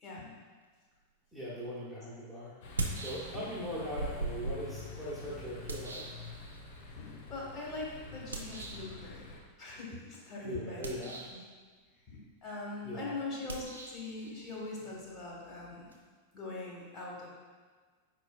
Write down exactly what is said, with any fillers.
Yeah. Yeah, the one behind the bar. So tell me more about Emily. What is what is her character like? Well, I like that she has blueprint. Started by yeah. Um, yeah. I don't know. She also she she always talks about um, going out of